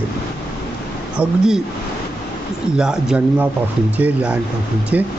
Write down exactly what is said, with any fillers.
अगदी ला जन्मापासूनचे लहानपासूनचे